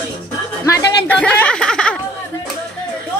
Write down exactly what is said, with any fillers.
Mother and daughter?